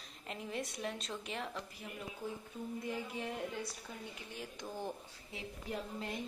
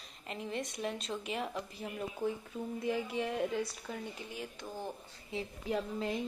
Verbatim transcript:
anyways lunch हो गया, अभी हम लोग को एक रूम दिया गया है रेस्ट करने के लिए, तो ये या मैं ही